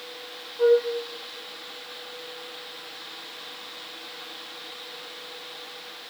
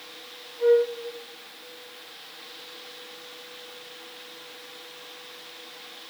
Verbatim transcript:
(no speech)